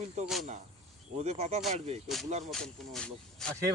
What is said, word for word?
তো না ওদের পাতা পাড়বে কেউ বুলার মতন কোনো লোক